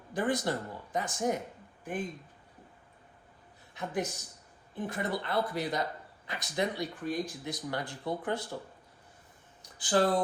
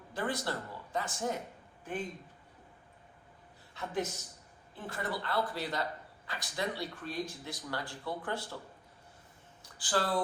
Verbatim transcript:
There is no more. That's it. They had this incredible alchemy that accidentally created this magical crystal. So